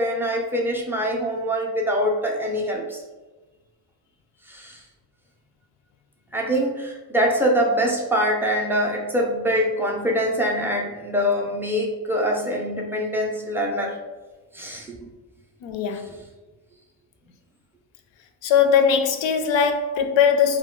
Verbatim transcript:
when I finish my homework without any helps. I think that's uh, the best part, and uh, it's a build confidence and and uh, make us independence learner. Yeah. So the next is like prepare the